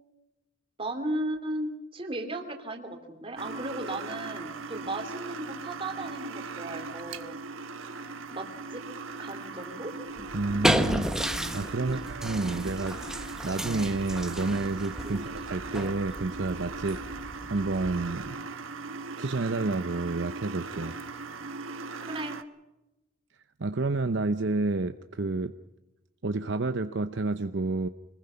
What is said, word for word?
나는 지금 얘기한 게 다인 것 같은데? 아, 그리고 나는 좀 맛있는 거 찾아다니는 거 좋아해서 맛집 가는 정도? 음, 아, 그러면 내가 나중에 너네 집 갈 때 근처에 맛집 한번 추천해달라고 예약해볼게. 그래. 아, 그러면 나 이제 그 어디 가봐야 될 것 같아가지고